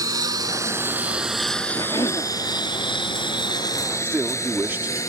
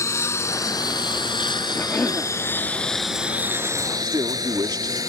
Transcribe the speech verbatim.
Still, he wished